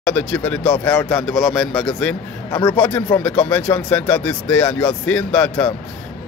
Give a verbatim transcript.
The chief editor of Health and Development magazine. I'm reporting from the convention center this day, and you are seeing that um,